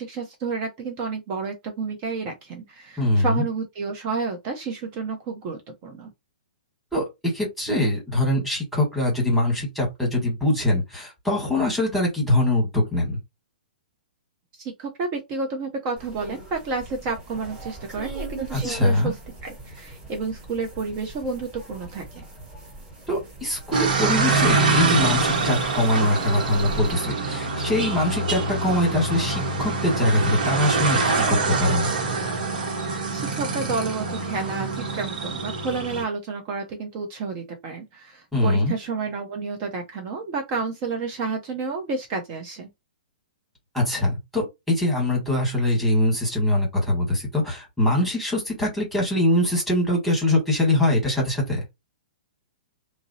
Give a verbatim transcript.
মানসিক স্বাস্থ্য ধরে রাখতে কিন্তু অনেক বড় একটা ভূমিকাই রাখেন। হুম। সহানুভূতি ও সহায়তা শিশুর জন্য খুব গুরুত্বপূর্ণ। তো এক্ষেত্রে ধরেন শিক্ষকরা যদি মানসিক চাপটা যদি বুঝেন, তখন আসলে তারা কি ধরনের উদ্যোগ নেন? শিক্ষকরা ব্যক্তিগতভাবে কথা বলেন বা ক্লাসে চাপ কমানোর চেষ্টা করেন, এতে কিন্তু আচ্ছা। শিশুরা স্বস্তি পায় এবং স্কুলের পরিবেশও বন্ধুত্বপূর্ণ থাকে। তো স্কুলের পরিবেশে এই যে মানসিক চাপ কমানোর একটা কথা আমরা বলতেছি, সেই মানসিক চাপটা কমাইতে আসলে শিক্ষকদের জায়গা থেকে তারা আসলে আর কি করতে পারেন? শিক্ষকরা দলগত খেলা, চিত্রাঙ্কন বা খোলামেলা আলোচনা করাতে কিন্তু উৎসাহ দিতে পারেন। হুম। পরীক্ষার সময় নমনীয়তা দেখানো বা কাউন্সিলরের সাহায্য নেওয়াও বেশ কাজে আসে। আচ্ছা। তো এই যে আমরা তো আসলে এই যে ইমিউন সিস্টেম নিয়ে অনেক কথা বলতেছি। তো মানসিক স্বস্তি থাকলে কি আসলে ইমিউন সিস্টেমটাও কি আসলে শক্তিশালী হয় এটার সাথে, সাথে?